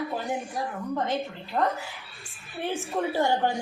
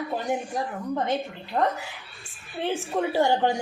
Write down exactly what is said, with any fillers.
குழந்தைங்களுக்குலாம் ரொம்பவே பிடிக்கும். ஸ்கூல் விட்டு வர குழந்தை